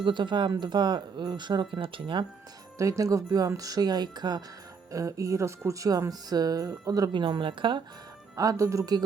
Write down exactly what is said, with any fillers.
Przygotowałam dwa y, szerokie naczynia. Do jednego wbiłam trzy jajka y, i rozkłóciłam z y, odrobiną mleka, a do drugiego